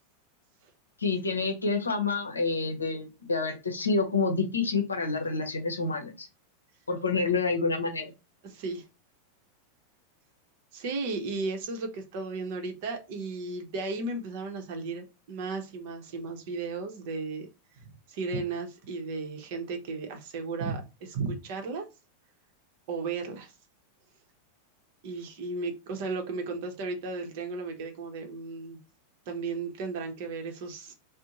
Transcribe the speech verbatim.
Sí, tiene, tiene fama eh, de, de haberte sido como difícil para las relaciones humanas, por ponerlo de alguna manera. Sí. Sí, y eso es lo que he estado viendo ahorita y de ahí me empezaron a salir más y más y más videos de sirenas y de gente que asegura escucharlas o verlas. Y, y me, o sea, lo que me contaste ahorita del triángulo me quedé como de, mmm, también tendrán que ver esos